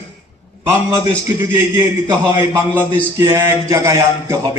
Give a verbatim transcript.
বাংলাদেশকে যদি এগিয়ে নিতে হয়, বাংলাদেশকে এক জায়গায় আনতে হবে।